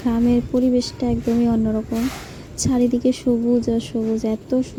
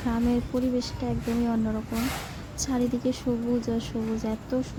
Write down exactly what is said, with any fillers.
গ্রামের পরিবেশটা একদমই অন্যরকম, চারিদিকে সবুজ আর সবুজ, এত